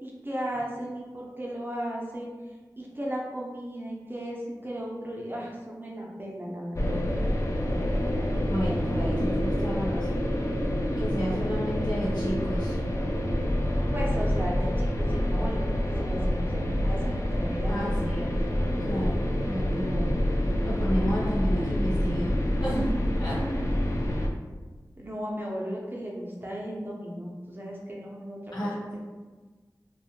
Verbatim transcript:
y qué hacen y por qué lo hacen y que la comida y que eso y que lo otro, y ah, eso me la pela, la verdad. No, y por ahí sí tienes toda la razón. Que sea solamente de chicos. Pues, o sea, de chicos y no, bueno, porque si lo hacemos en casa, no Ah, sí, claro. Lo ponemos a también a que investigue. no, a mi abuelo lo que le gusta es el dominó, tú sabes que no es otra cosa Ah, que no.